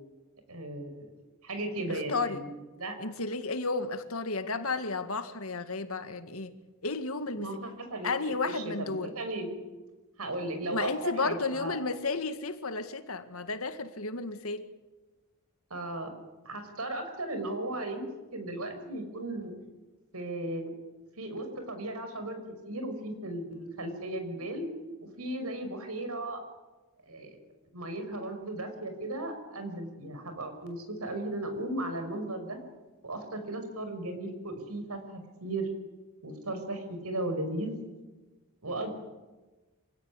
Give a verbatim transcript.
آه، حاجة كده اختاري يعني. لا انت ليه ايه يوم، اختاري يا جبل يا بحر يا غابة، يعني ايه ايه اليوم ما هو المثالي؟ حسب انهي واحد من الشتاء دول؟ مثلا. هقول لك لو ما انت بحر برضو اليوم هيبقى. المثالي صيف ولا شتاء، ما ده داخل في اليوم المثالي. آه هختار اكتر ان هو يمكن دلوقتي يكون في في وسط طبيعة شجر كتير، وفي في الخلفية جبال، وفي زي بحيرة آه، ميتها برضو دافية كده، انزل فيها هبقى مبسوطة قوي ان انا اقوم على المنظر ده وافطر كده فطار جميل كل- فيه فاكهة كتير، وفطار صحي كده ولذيذ.